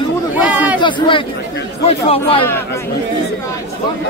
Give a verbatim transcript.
Just wait. Wait for a while.